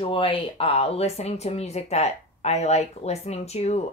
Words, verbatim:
enjoy uh, listening to music that I like listening to